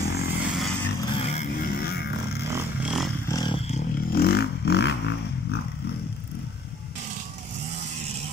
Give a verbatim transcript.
(no speech)